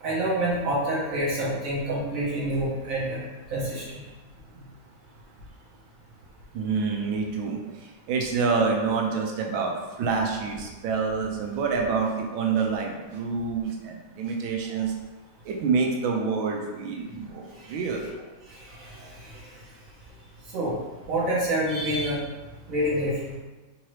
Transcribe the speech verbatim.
I love when author creates something completely new and uh, consistent. Mm, me too. It's uh, not just about flashy spells, but about the underlying rules and limitations. It makes the world feel more real. So, what else have you been uh, reading lately?